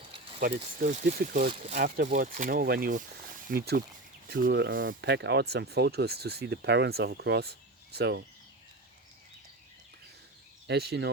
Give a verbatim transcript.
but it's still difficult afterwards, you know, when you need to to uh, pack out some photos to see the parents of a cross. So as you know,